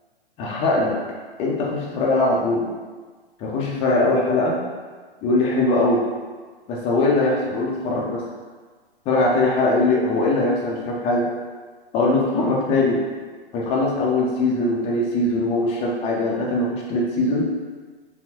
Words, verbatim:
احرق لك. انت خش اتفرج عليها على طول. فيخش اتفرج على اول حلقه، يقول لي حلو قوي، بس هو ايه اللي هيحصل؟ يقول لي اتفرج بس. اتفرج على تاني حلقه، يقول لي هو ايه اللي هيحصل؟ مش فاهم حاجه. اقول له اتفرج تاني. فيخلص اول سيزون وتاني سيزون وهو مش فاهم حاجه لغايه ما يخش تالت سيزون.